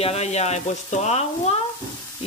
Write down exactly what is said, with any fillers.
Y ahora ya he puesto agua